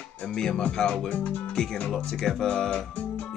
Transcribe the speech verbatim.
and me and my pal were gigging a lot together.